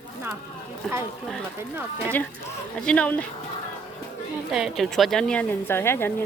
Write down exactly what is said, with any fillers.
nào thay luôn là tính nào kìa à chứ đâu nè để chừng chuột cho nên nên giờ hết cho nên